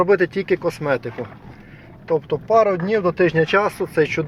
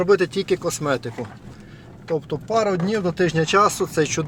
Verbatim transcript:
робити тільки косметику. Тобто пару днів до тижня часу цей чудовий